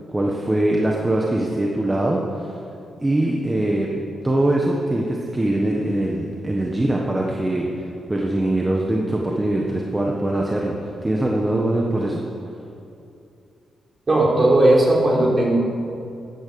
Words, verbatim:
cuál fue las pruebas que hiciste de tu lado, y eh, todo eso tiene que ir en el, en el, en el Jira para que pues, los ingenieros de soporte nivel tres puedan, puedan hacerlo. ¿Tienes alguna duda en el proceso? No, todo eso cuando tengo